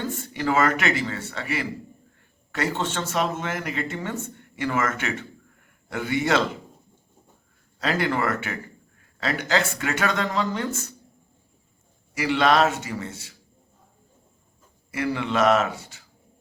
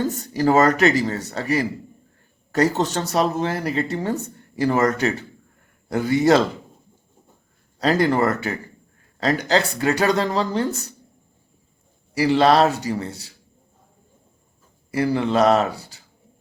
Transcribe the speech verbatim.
Inverted image, again कई question solve हुए हैं। Negative means inverted, real and inverted, and x greater than one means enlarged image, enlarged.